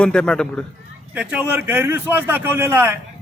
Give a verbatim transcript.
कोणत्या मॅडमकडे त्याच्यावर गैरविश्वास दाखवलेला आहे.